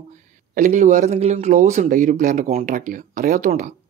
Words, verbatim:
അല്ലെങ്കിൽ വേറെ എന്തെങ്കിലും ക്ലോസ് ഉണ്ടോ ഈ ഒരു പ്ലെയറിൻ്റെ കോൺട്രാക്റ്റിൽ? അറിയാത്തതുകൊണ്ടാണ്.